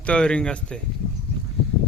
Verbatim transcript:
तो रिंग असते।